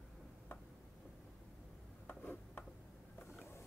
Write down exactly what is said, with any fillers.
(no speech)